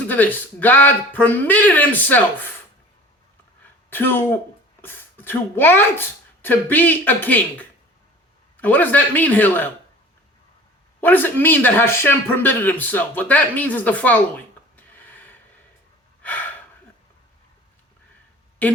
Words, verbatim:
to this. God permitted himself to, to want to be a king. And what does that mean, Hillel? What does it mean that Hashem permitted himself? What that means is the following.